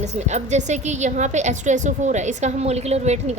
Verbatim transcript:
इसमें अब जैसे कि यहाँ पे H two S O four है, इसका हम मोलिकुलर वेट निकाल